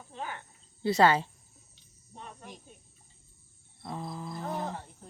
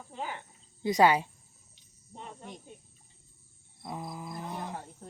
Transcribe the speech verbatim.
อยู่สายอ๋อ